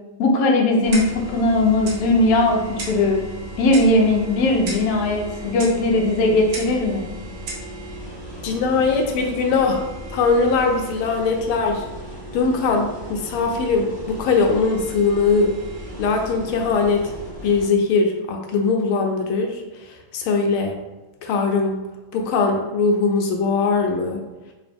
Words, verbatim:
Bu kale bizim tapınağımız, dünya küçülür. Bir yemin, bir cinayet gökleri dize getirir mi? Cinayet bir günah, tanrılar bizi lanetler. Dunkan, misafirim, bu kale onun sığınağı. Lakin kehanet bir zehir, aklımı bulandırır. Söyle, Kahrım, bu kan ruhumuzu boğar mı?